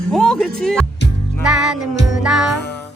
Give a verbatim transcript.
어, 그렇지. 나는 문어.